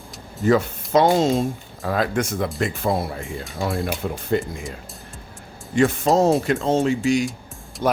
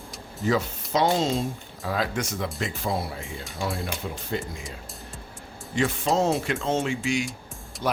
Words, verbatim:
Your phone, all right, this is a big phone right here. I don't even know if it'll fit in here. Your phone can only be